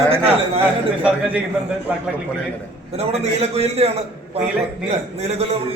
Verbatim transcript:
പിന്നെ നമ്മുടെ നീലക്കുയിലിന്റെ ആണ് നീലക്കുയിൽ